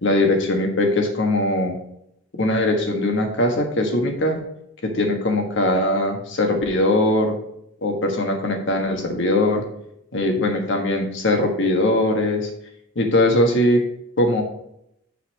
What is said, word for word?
La dirección I P, que es como una dirección de una casa que es única, que tiene como cada servidor o persona conectada en el servidor, y bueno, y también servidores, y todo eso así como